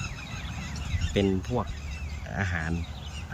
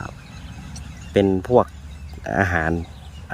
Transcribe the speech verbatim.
เป็นพวกอาหาร